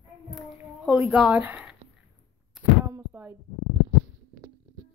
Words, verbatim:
Holy God. I almost died.